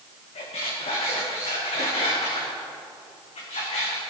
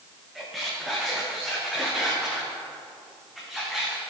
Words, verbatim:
(no speech)